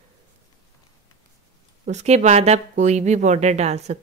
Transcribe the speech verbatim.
उसके बाद आप कोई भी बॉर्डर डाल सकते